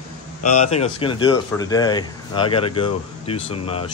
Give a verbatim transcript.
Uh, I think that's going to do it for today. I got to go do some uh,